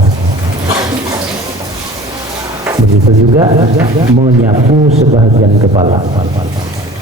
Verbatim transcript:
Begitu juga menyapu sebahagian kepala.